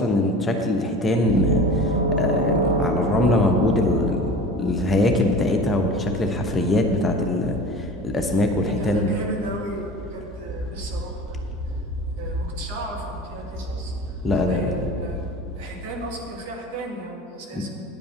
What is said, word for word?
إن شكل الحيتان آه، على الرملة موجود ال- الهياكل بتاعتها وشكل الحفريات بتاعت ال- الأسماك والحيتان. جامد أوي بجد الصراحة. ما كنتش أعرف إن فيها قصص. لا ده الحيتان أصلا كان فيها حيتان يعني أساسا.